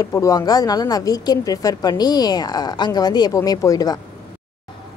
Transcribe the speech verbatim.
போடுவாங்க. அதனால நான் வீக்கெண்ட் ப்ரிஃபர் பண்ணி அங்கே வந்து எப்போவுமே போயிடுவேன்.